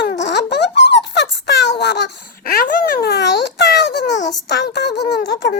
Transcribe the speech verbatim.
Baby ಸಾಚತಾ ಇದ್ದಾರೆ. ಆದ್ರೂ ನಾನು ಅಳ್ತಾ ಇದ್ದೀನಿ, ಎಷ್ಟು ಅಳ್ತಾ ಇದ್ದೀನಿ ಅಂದ್ರೆ ತುಂಬಾ